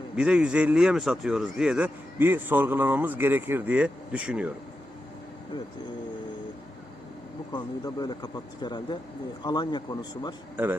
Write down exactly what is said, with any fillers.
bir de yüz elliye mi satıyoruz diye de bir sorgulamamız gerekir diye düşünüyorum. Evet. E, bu konuyu da böyle kapattık herhalde. E, Alanya konusu var. Evet.